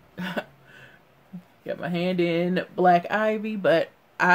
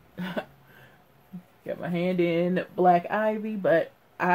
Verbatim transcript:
Got my hand in Black Ivy, but